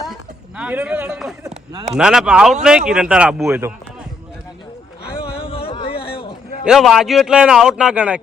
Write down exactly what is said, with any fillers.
ના ના આઉટ નહીં કિરણ તાર આબુ હોય તો એ વાજ્યું એટલે એને આઉટ ના ગણાય.